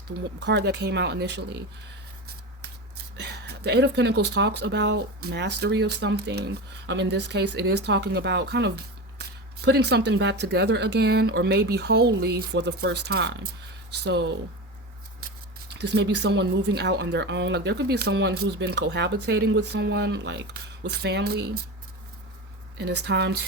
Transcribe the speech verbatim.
the card that came out initially. The Eight of Pentacles talks about mastery of something. Um, in this case, it is talking about kind of putting something back together again, or maybe wholly for the first time. So this may be someone moving out on their own. Like there could be someone who's been cohabitating with someone, like with family, and it's time